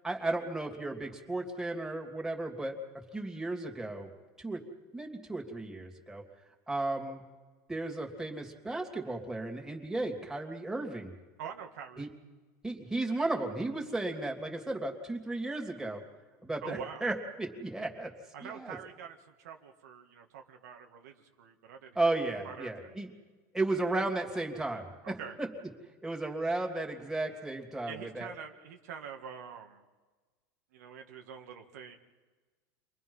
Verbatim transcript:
I, I don't know if you're a big sports fan or whatever, but a few years ago, two or maybe two or three years ago, um, there's a famous basketball player in the N B A, Kyrie Irving. Oh, I know Kyrie. He, he he's one of them. He was saying that, like I said, about two, three years ago about oh, that. Wow. Yes. I know yes. Kyrie got in some trouble for you know talking about a religious group, but I didn't. Oh yeah, yeah. He, it was around that same time. Okay. It was around that exact same time. Yeah, he's kind of he's kind of um, you know into his own little thing.